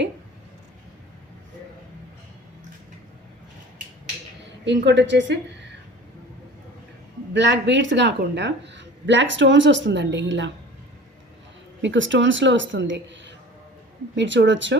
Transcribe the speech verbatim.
ఇంకోటి వచ్చేసి black beads కాకుండా బ్లాక్ స్టోన్స్ వస్తుందండి. ఇలా మీకు స్టోన్స్లో వస్తుంది, మీరు చూడొచ్చు.